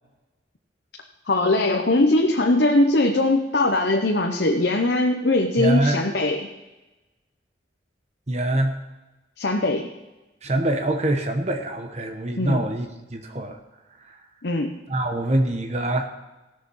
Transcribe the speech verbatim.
好嘞，红军长征最终到达的地方是延安、瑞金、陕延安，北、延安，陕北。陕北，OK，陕北啊，OK，我那我嗯一直记错了。嗯，那我问你一个啊，